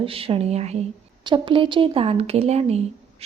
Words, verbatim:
क्षणी आहे. चपलेचे दान केल्याने